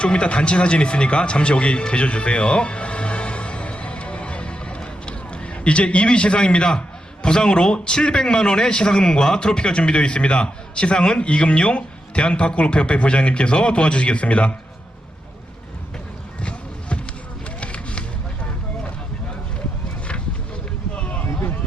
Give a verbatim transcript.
조금 이따 단체 사진 있으니까 잠시 여기 계셔주세요. 이제 이 위 시상입니다. 부상으로 칠백만 원의 시상금과 트로피가 준비되어 있습니다. 시상은 이금용 대한파크골프협회 부장님께서 도와주시겠습니다.